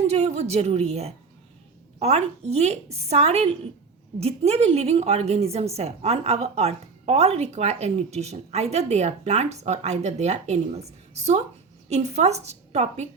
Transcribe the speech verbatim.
जो है वो ज़रूरी है। और ये सारे जितने भी लिविंग ऑर्गेनिजम्स है on our earth all require a nutrition, either they are plants or either they are animals. So in first topic